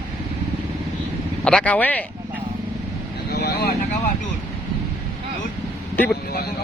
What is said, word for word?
Ada K W. Nagawa, nagawa, dun. Dun.